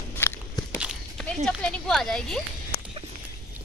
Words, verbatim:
मेरी चप्पल नहीं आ जाएगी।